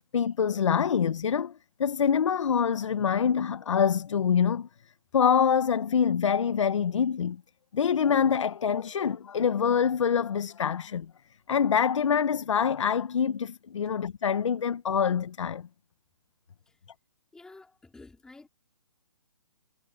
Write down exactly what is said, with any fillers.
people's lives. You know, the cinema halls remind h- us to, you know, pause and feel very, very deeply. They demand the attention in a world full of distraction. And that demand is why I keep, def- you know, defending them all the time. Yeah, I